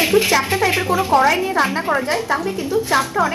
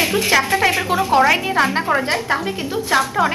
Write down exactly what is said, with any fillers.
একটু চ্যাপ্টা টাইপের কোনো কড়াই নিয়ে রান্না করা যায় তাহলে কিন্তু চাপটা